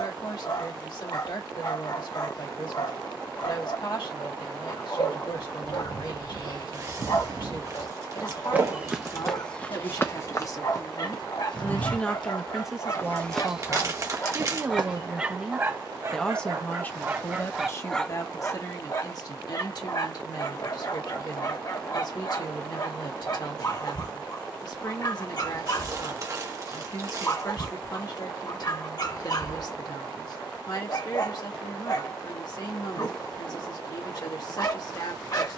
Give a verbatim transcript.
dark horse appeared to be somewhat darker than the world described by Griswold, but I was cautioned that the enlightened exchange of words will never arrange in any time for our pursuers. It is horrible, she thought, that we should have to be so plain. And then she knocked on the princess's wall and called to her, "Give me a little of your honey." They also admonished me to hold up and shoot without considering an instant any two mounted men of the description given, else we two would never live to tell what had happened. The spring was in a grassy spot, and Coonskin first replenished our canteen, then loosed the donkeys. Might have spared herself in a hurry, for in the same moment the princesses gave each other such a stab of